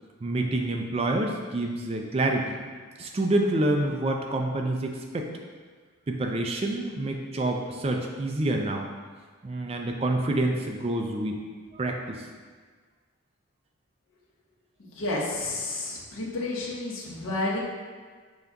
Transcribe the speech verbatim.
Meeting employers gives uh, clarity. Students learn what companies expect. Preparation make job search easier now. Mm, and the confidence grows with practice. Yes, preparation is very